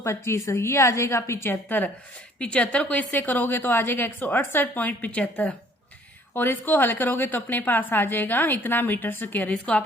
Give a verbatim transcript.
पच्चीस, ये आ जाएगा पिचहत्तर। पिचहत्तर को इससे करोगे तो आ जाएगा एक सौ अड़सठ पॉइंट पिचहत्तर, और इसको हल करोगे तो अपने पास आ जाएगा इतना मीटर स्क्वायर। इसको आप